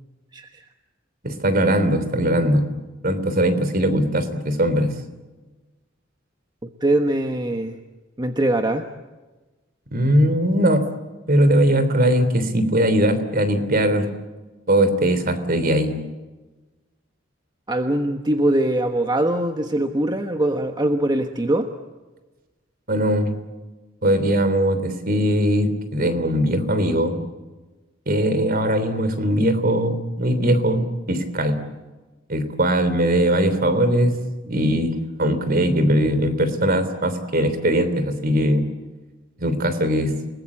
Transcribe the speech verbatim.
Está aclarando, está aclarando. Pronto será imposible ocultarse entre hombres. ¿Usted me, me entregará? Mm, no, pero te va a llevar con alguien que sí pueda ayudarte a limpiar todo este desastre que hay. ¿Algún tipo de abogado que se le ocurra? ¿Algo, algo por el estilo? Bueno, podríamos decir que tengo un viejo amigo que ahora mismo es un viejo, muy viejo fiscal, el cual me debe varios favores y aún cree que per- en personas más que en expedientes, así que es un caso que es